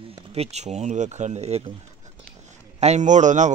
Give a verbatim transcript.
पिछू वेखण एक आई मोड़ो ना